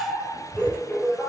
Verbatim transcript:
(no speech)